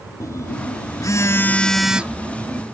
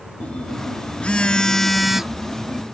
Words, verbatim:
(no speech)